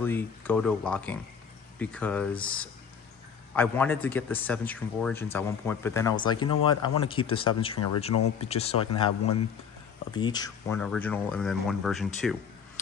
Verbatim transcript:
Godot locking because I wanted to get the seven string Origins at one point, but then I was like, you know what? I want to keep the seven string original just so I can have one of each, one original and then one version two.